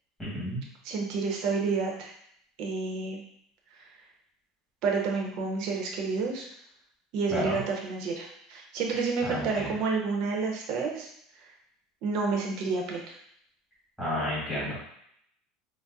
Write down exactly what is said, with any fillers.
sentir estabilidad, eh, para también con mis seres queridos y esa Claro. libertad financiera. Siento que si me Ah, faltara como entiendo. alguna de las tres, no me sentiría plena. Ah, entiendo.